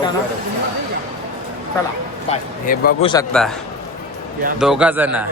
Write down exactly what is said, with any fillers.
चला बाय. हे बघू शकता दोघा जण